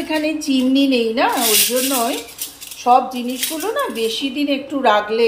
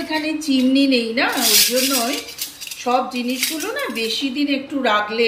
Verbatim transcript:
এখানে চিমনি নেই না, ওই জন্যই সব জিনিসগুলো না বেশি দিন একটু রাখলে